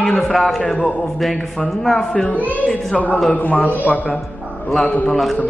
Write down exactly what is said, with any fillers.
de vragen hebben of denken van, nou Phil, dit is ook wel leuk om aan te pakken. Laat het dan achter.